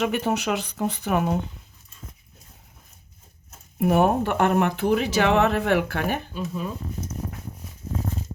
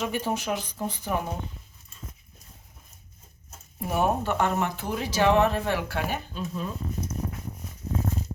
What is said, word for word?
Robię tą szorstką stroną. No, do armatury działa mhm. rewelka, nie? Mhm.